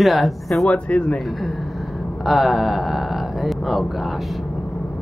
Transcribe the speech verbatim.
Yes, and what's his name? Uh, oh gosh.